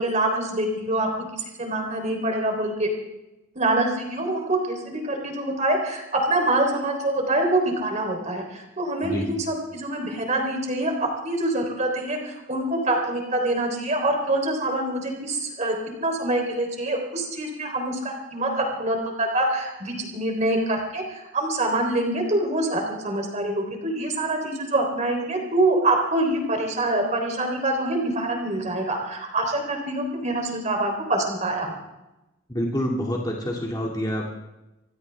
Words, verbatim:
लालच देती हो, आपको किसी से माँगना नहीं पड़ेगा बोल के लालच देती हो, उनको कैसे भी करके जो होता है, अपना माल-सामान जो होता है वो दिखाना होता है। तो हमें इन जी, सब चीज़ों में बहना नहीं चाहिए, अपनी जो ज़रूरतें हैं उनको प्राथमिकता देना चाहिए और कौन-सा सामान मुझे किस अ, कितना समय के लिए चाहिए, उस चीज़ में हम उसका कीमत और गुणवत्ता का विच निर्णय करके हम सामान लेंगे तो वो स समझदारी होगी। तो ये सारा चीज़ें जो अपनाएँगे तो आपको ये परेशा परेशानी का जो है निवारण मिल जाएगा। आशा करती हूँ कि मेरा सुझाव आपको पसंद आया हो। बिल्कुल बहुत अच्छा सुझाव दिया